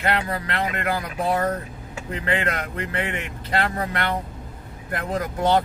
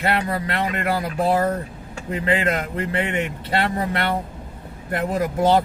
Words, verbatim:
camera mounted on a bar. We made a we made a camera mount that would have blocked